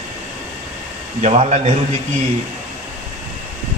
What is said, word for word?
जवाहरलाल नेहरू जी की